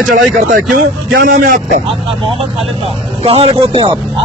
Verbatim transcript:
चढ़ाई करता है। क्यों, क्या नाम है आपका? आपका मोहम्मद खालिद। कहाँ रहते हैं आप?